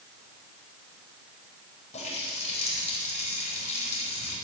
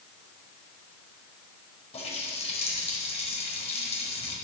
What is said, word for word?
(no speech)